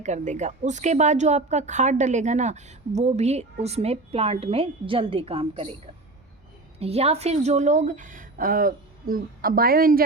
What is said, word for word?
कर देगा। उसके बाद जो आपका खाद डलेगा ना, वो भी उसमें प्लांट में जल्दी काम करेगा। या फिर जो लोग बायो